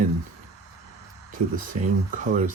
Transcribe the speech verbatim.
in to the same colors.